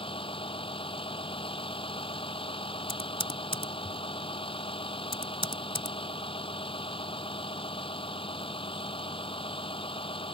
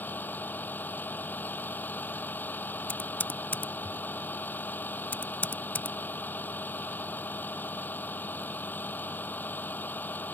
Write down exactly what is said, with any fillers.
(no speech)